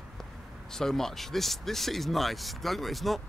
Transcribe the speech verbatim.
so much. This this city's nice. Don't, it's not